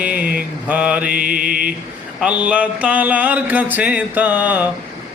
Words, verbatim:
ভারী, আল্লাহ তাআলার কাছে তা